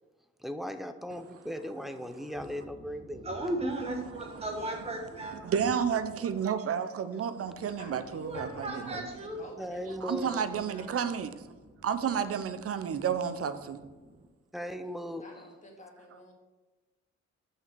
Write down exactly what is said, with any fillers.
Like, why y'all throwing people at that? Why ain't want to give y'all that no green bean? Oh, I'm down. Let's put another one person down. They don't have to kick Nup out because Nup don't care nothing about Clubhouse like that. Hey, I'm talking about them in the comments. I'm talking about them in the comments. That's what I'm talking to. Hey, Moo.